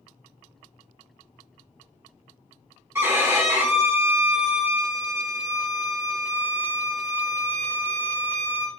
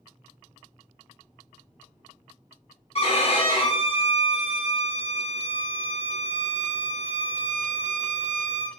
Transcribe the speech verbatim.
(no speech)